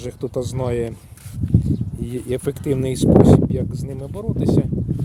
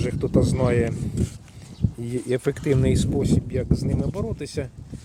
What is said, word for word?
Хто-то знає ефективний спосіб, як з ними боротися.